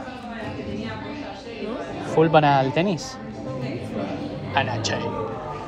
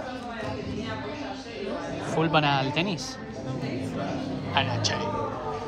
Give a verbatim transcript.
Full para el tenis. A la chay.